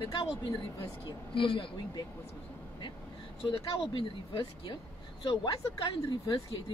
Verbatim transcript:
The car will be in reverse gear because mm. we are going backwards. So the car will be in reverse gear. So once the car in reverse gear,